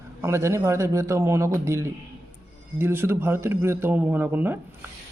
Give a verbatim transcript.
আমরা জানি ভারতের বৃহত্তম মহানগর দিল্লি। দিল্লি শুধু ভারতের বৃহত্তম মহানগর নয়,